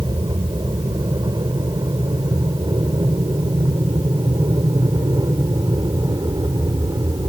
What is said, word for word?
(no speech)